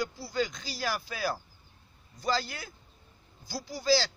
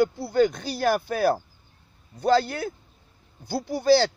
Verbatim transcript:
ne pouvez rien faire. Voyez, vous pouvez être